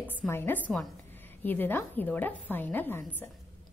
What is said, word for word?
x minus one. இதுதான் இதோட final answer.